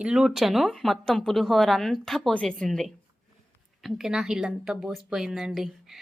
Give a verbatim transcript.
ఇల్లు ఊడ్చాను, మొత్తం పులిహోర అంతా పోసేసింది. ఓకేనా, ఇల్లంతా పోసిపోయిందండి.